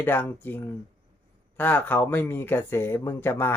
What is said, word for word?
ดังจริงถ้าเขาไม่มีกระแสมึงจะมา